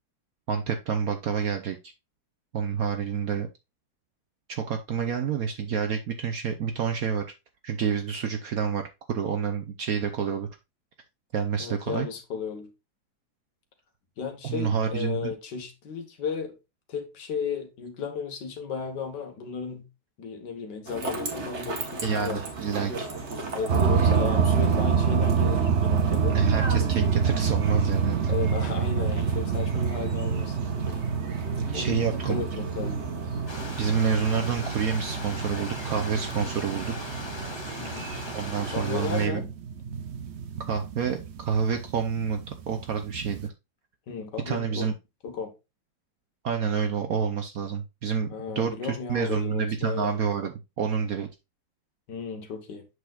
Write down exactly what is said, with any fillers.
Antep'ten baklava gelecek. Onun haricinde çok aklıma gelmiyor da işte gelecek bütün şey, bir ton şey var. Şu cevizli sucuk falan var. Kuru. Onların şeyi de kolay olur. Gelmesi de Evet, kolay. gelmesi kolay olur. Yani Onun şey haricinde e, çeşitlilik ve tek bir şeye yüklenmemesi için bayağı bir ama bunların bir ne bileyim egzantrik falan da yani güzel. illaki Çünkü evde yoksa yani sürekli aynı şeyler gelir bir noktada. e, herkes kek getirirse olmaz yani. Evet aynen çok saçma bir halde olması. Şey Ona dikkat yaptım. etmek lazım. Bizim mezunlardan kuru yemiş sponsoru bulduk. Kahve sponsoru bulduk. Ondan Kahve sonra meyve nereden? kahve kahve kom mu o tarz bir şeydi. Hı, Bir kahve tane bizim, Tokom. Tokom. aynen öyle o, o olması lazım. Bizim Ha, dört biliyorum üst ya o mezunluğunda bir tane abi vardı. Onun direkt. Hı, çok iyi.